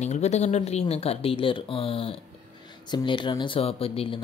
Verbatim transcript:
നിങ്ങൾ ഇപ്പോൾ ഇത് കണ്ടുകൊണ്ടിരിക്കുന്ന കാർ ഡീലർ സിമുലേറ്ററാണ്. സോ അപ്പോൾ ഇതിൽ